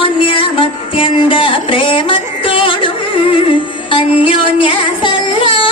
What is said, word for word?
അന്യമത്യന്ത പ്രേമത്തോടും അന്യോന്യ